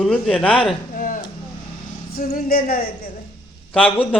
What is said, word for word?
सोडून देणार सोडून देणार आहे त्याला कागद